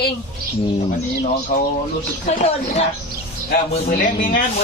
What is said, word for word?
เองวันนี้น้องเขารู้สึกเขาโดนนะมือมือเล็กมีงาน